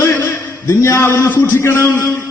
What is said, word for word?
ദുനിയാവിനെ സൂക്ഷിക്കണം.